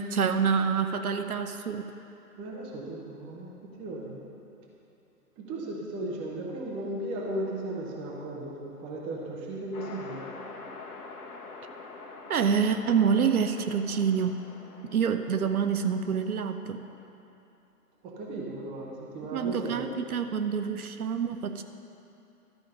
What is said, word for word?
C'è una fatalità assurda. Eh, lo so, tipo, che ti devo dire? Piuttosto ti stavo dicendo, e quindi con via come ti sei messo d'accordo per fare tre altre uscite questi giorni? Eh, mo lei che è il tirocinio. Io da domani sono pure il lato. Ho capito, ma settimana Quando prossima... capita, quando riusciamo, facciamo.